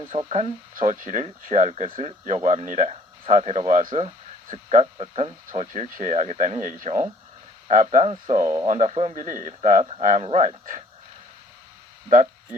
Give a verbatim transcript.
속한 조치를 취할 것을 요구합니다. 사태로 봐서 즉각 어떤 조치를 취해야 하겠다는 얘기죠. I've done so on the firm belief that I am right. That